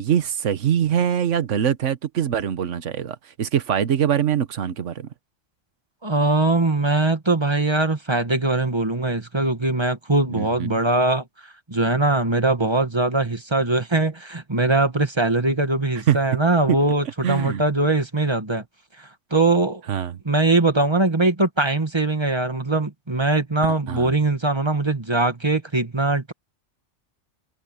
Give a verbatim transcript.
ये सही है या गलत है, तो किस बारे में बोलना चाहेगा? इसके फायदे के बारे में या नुकसान के बारे में? आ, मैं तो भाई यार फायदे के बारे में बोलूंगा इसका, क्योंकि मैं खुद बहुत हम्म। बड़ा जो है ना, मेरा बहुत ज्यादा हिस्सा जो है मेरा अपने सैलरी का जो भी हिस्सा है ना, वो छोटा मोटा जो है इसमें ही जाता है। तो हाँ। मैं यही बताऊंगा ना कि भाई एक तो टाइम सेविंग है यार। मतलब मैं इतना हाँ। बोरिंग इंसान हूं ना, मुझे जाके खरीदना